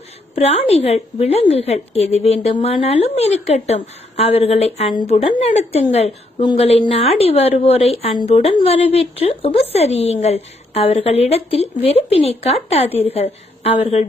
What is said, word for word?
பிராணிகள், விலங்குகள் எது வேண்டுமானாலும் இருக்கட்டும், அவர்களை அன்புடன் நடத்துங்கள். உங்களை நாடி வருவோரை அன்புடன் வரவேற்று உபசரியுங்கள். அவர்களிடத்தில் வெறுப்பினை காட்டாதீர்கள். அவர்கள்